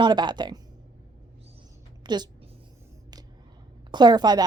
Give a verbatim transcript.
not a bad thing. Just clarify that.